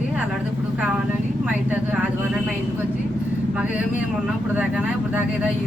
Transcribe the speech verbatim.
అలాంటిప్పుడు కావాలని మా ఇంటి ఆదివారం మా ఇంటికి వచ్చి మాకు మేము ఉన్నాం ఇప్పుడు దాకా ఇప్పుడు దాకా ఏదో